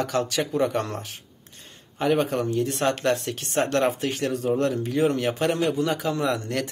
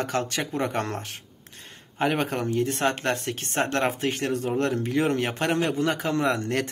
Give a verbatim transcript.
kalkacak bu rakamlar. Hadi bakalım, yedi saatler, sekiz saatler hafta işleri zorlarım. Biliyorum yaparım ve bu rakamlar net